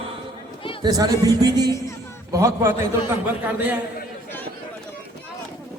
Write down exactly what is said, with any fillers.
ਤੇ ਸਾਡੇ ਬੀਬੀ ਜੀ ਬਹੁਤ ਬਹੁਤ ਇਹਦੋਂ ਧੰਨਵਾਦ ਕਰਦੇ ਆ।